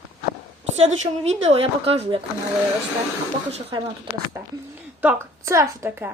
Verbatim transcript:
В следующому відео я покажу, як вона виросте. Поки що хай вона тут росте. Так, це що таке?